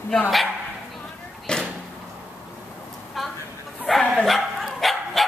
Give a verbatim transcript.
Yeah. Seven.